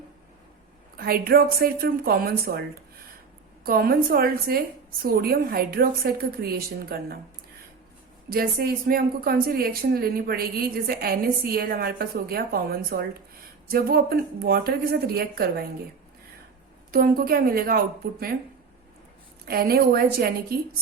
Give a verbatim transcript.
Hydroxide from common salt, common salt से sodium hydroxide का creation करना। जैसे इसमें हमको कौन सी रिएक्शन लेनी पड़ेगी, जैसे एन ए सी एल हमारे पास हो गया कॉमन सॉल्ट, जब वो अपन वाटर के साथ रिएक्ट करवाएंगे तो हमको क्या मिलेगा आउटपुट में, एन ए ओ एच यानी कि